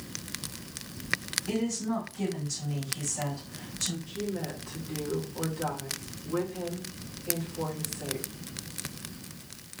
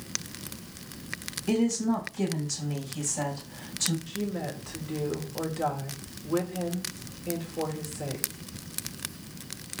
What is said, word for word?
It is not given to me, he said, to he meant to do or die with him and for his sake.